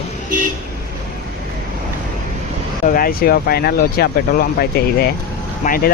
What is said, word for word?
so guys final వచ్చి ఆ petrol pump అయితే ఇదే మా ఇంటి